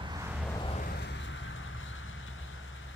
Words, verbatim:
(no speech)